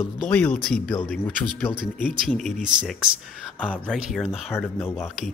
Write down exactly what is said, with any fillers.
The Loyalty Building, which was built in eighteen eighty-six, uh, right here in the heart of Milwaukee.